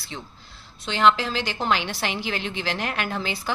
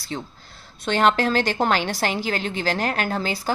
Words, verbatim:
Cube. सो यहाँ पे हमें देखो माइनस साइन की वैल्यू गिवन है एंड हमें इसका